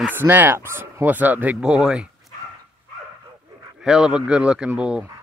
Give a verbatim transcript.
And Snaps. What's up, big boy? Hell of a good looking bull.